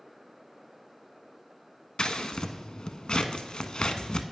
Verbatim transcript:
(no speech)